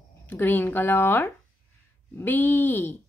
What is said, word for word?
Green color. B.